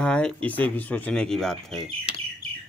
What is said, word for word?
है, इसे भी सोचने की बात है।